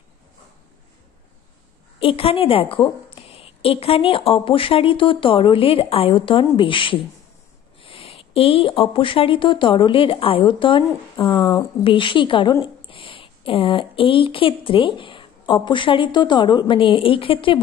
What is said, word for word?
এখানে দেখো, এখানে অপসারিত তরলের আয়তন বেশি। এই অপসারিত তরলের আয়তন বেশি কারণ এই ক্ষেত্রে অপসারিত তরল মানে এই ক্ষেত্রে